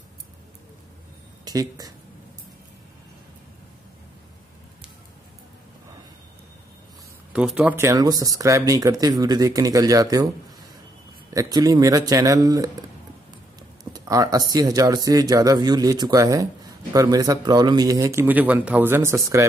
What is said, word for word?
ঠিক दोस्तों, आप चैनल को सब्सक्राइब नहीं करते, वीडियो देख के निकल जाते हो। एक्चुअली मेरा चैनल अस्सी हजार से ज़्यादा व्यू ले चुका है, पर मेरे साथ प्रॉब्लम ये है कि मुझे वन थाउजेंड सब्सक्राइब